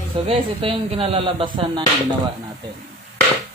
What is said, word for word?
So guys, ito yung kinalalabasan ng ginawa natin.